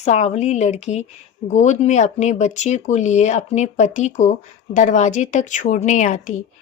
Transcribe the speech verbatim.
सांवली लड़की गोद में अपने बच्चे को लिए अपने पति को दरवाजे तक छोड़ने आती।